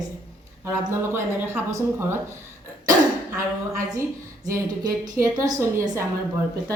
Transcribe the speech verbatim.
আৰু আপোনালোকে এনেকৈ খাবচোন ঘৰত। আৰু আজি যিহেতুকে থিয়েটাৰ চলি আছে আমাৰ বৰপেটাত